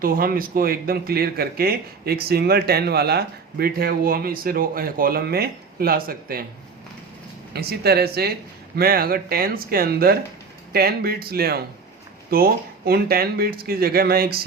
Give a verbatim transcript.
तो हम इसको एकदम क्लियर करके एक सिंगल टेन वाला बिट है वो हम इस कॉलम में ला सकते हैं। इसी तरह से मैं अगर टेंस के अंदर टेन बिट्स ले आऊँ तो उन टेन बिट्स की जगह मैं एक